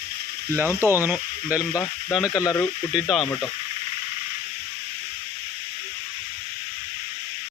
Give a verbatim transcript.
ഇല്ലാന്ന് തോന്നണു. എന്തായാലും എന്താ ഇതാണ് കല്ലാർ കുട്ടി ഡാം കേട്ടോ.